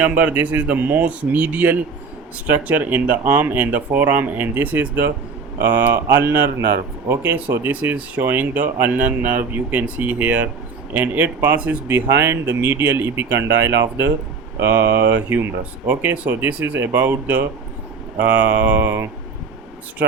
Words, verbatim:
Number, this is the most medial structure in the arm and the forearm, and this is the uh, ulnar nerve. Okay, so this is showing the ulnar nerve, you can see here, and it passes behind the medial epicondyle of the uh, humerus. Okay, so this is about the uh, structure